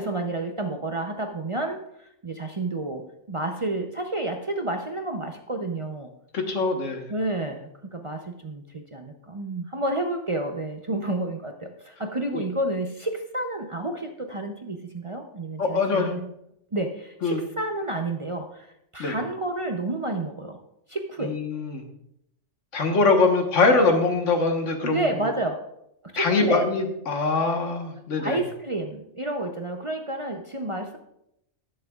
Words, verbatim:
에서만이라도 일단 먹어라 하다 보면 이제 자신도 맛을 사실 야채도 맛있는 건 맛있거든요. 그쵸. 네. 네. 그러니까 맛을 좀 들지 않을까. 음, 한번 해볼게요. 네, 좋은 방법인 것 같아요. 아 그리고 네. 이거는 식사는 아 혹시 또 다른 팁이 있으신가요? 아니면 어, 제가 아니요, 아니요. 네, 그, 식사는 아닌데요. 단 네. 거를 너무 많이 먹어요. 식후에. 음, 단 거라고 하면 과일은 안 먹는다고 하는데 그럼 네, 뭐 맞아요. 당이 초콜릿, 많이 아, 네네. 아이스크림 이런 거 있잖아요. 그러니까는 지금 말씀